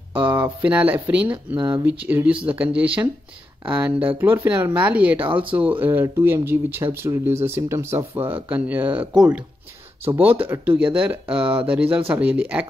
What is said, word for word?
uh, phenylephrine uh, which reduces the congestion, and uh, chlorphenyl maleate also uh, two milligrams which helps to reduce the symptoms of uh, con uh, cold. So both together uh, the results are really excellent.